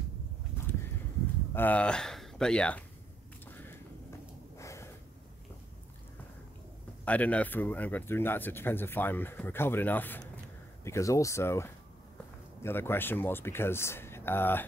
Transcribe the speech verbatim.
Uh, but yeah. I don't know if I'm going to do that, so it depends if I'm recovered enough, because also the other question was because uh,